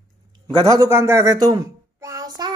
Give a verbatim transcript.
गधा दुकानदार है तुम?